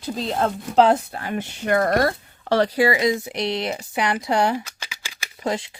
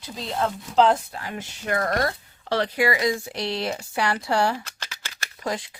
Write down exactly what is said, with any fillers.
to be a bust, I'm sure. Oh, look, here is a Santa push